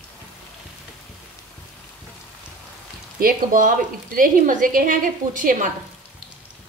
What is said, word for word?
ये कबाब इतने ही मज़े के हैं कि पूछिए मत।